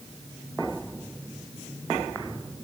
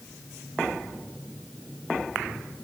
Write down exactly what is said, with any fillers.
(no speech)